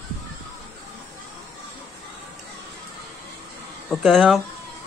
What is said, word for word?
Ok không?